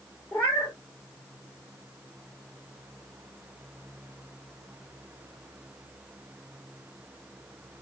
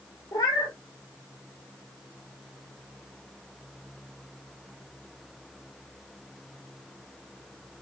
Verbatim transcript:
(no speech)